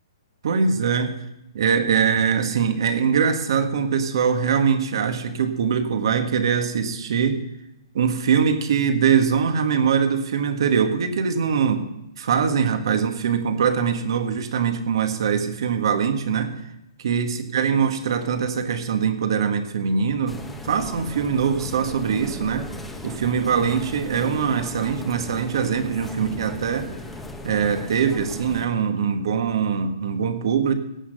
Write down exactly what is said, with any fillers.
Pois é, é, é, assim, é engraçado como o pessoal realmente acha que o público vai querer assistir um filme que desonra a memória do filme anterior. Por que que eles não fazem, rapaz, um filme completamente novo, justamente como essa, esse filme Valente, né? Que se querem mostrar tanto essa questão do empoderamento feminino, façam um filme novo só sobre isso, né? O filme Valente é uma excelente, um excelente exemplo de um filme que até é, teve assim, né, um, um bom, um bom público.